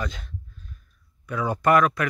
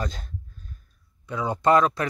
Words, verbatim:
Pero los pájaros